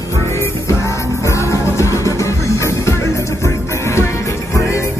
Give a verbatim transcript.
Bring it back.